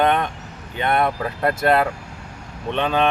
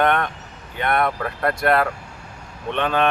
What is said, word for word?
या भ्रष्टाचार मुलांना